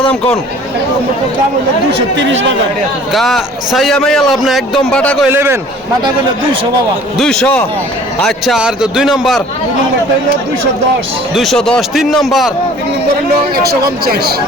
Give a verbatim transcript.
দাম কোন দুইশো তিরিশ টাকা গা সাইয়া মাইয়া লাভ না একদম বাটা কই নেবেন বাটা কইলে দুইশো বাবা দুইশো আচ্ছা আর তো দুই নাম্বার দুই নাম্বার তাইলে দুইশো দশ দুইশো দশ তিন নাম্বার তিন নাম্বার হলো একশো পঞ্চাশ